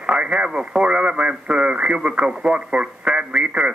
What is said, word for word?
I have a four element uh, cubical quad for ten meters.